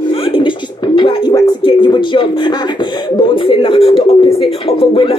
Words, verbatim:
Industry, right, you had to get you a job. Ah, born sinner, the opposite of a winner.